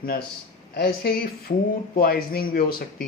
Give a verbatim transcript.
ऐसे ही food poisoning भी हो सकती